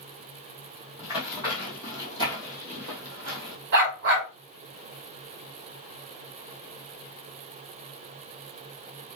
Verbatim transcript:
(no speech)